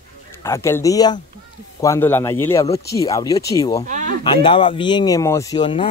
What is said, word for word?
Aquel día, cuando la Nayeli abrió chivo, abrió chivo, andaba bien emocionada.